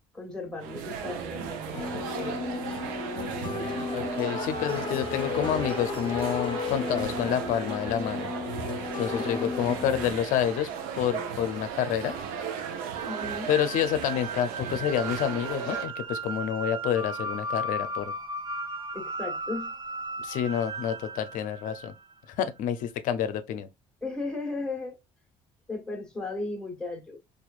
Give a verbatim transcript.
conservarlo. Ok, sí, pues es que yo tengo como amigos como contados con la palma de la mano. Entonces yo digo como perderlos a ellos por, por una carrera. Ujú. Pero sí, o sea, también tampoco serían mis amigos, ¿no? Porque pues como no voy a poder hacer una carrera por... Exacto. Sí, no, no, total, tienes razón. Me hiciste cambiar de opinión. Te persuadí, muchacho.